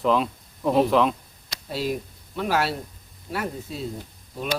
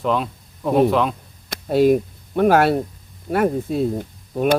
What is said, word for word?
สองโอ้หกสองไอ้มันว่านั่งสิตัวละ